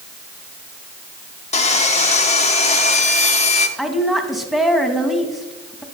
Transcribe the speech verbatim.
I do not despair in the least.